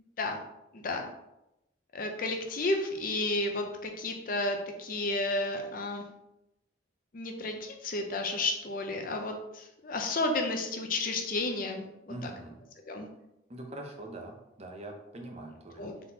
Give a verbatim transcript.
Да, да. Э, коллектив и вот какие-то такие, а, не традиции даже, что ли, а вот особенности учреждения, вот так это Мгм. назовем. Ну хорошо, да, да, я понимаю тоже. Вот.